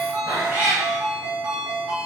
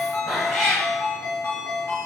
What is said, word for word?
(no speech)